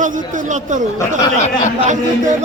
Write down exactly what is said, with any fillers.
Quase tudo lá,